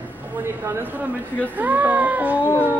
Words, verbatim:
어머니, 나는 사람을 죽였습니다. 어.